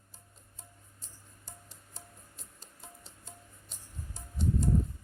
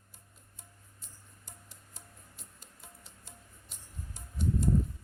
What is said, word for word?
(no speech)